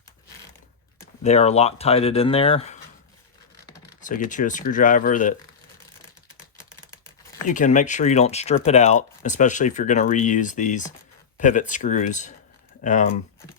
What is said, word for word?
they are Loctited in there. So get you a screwdriver that you can make sure you don't strip it out, especially if you're going to reuse these pivot screws. Um,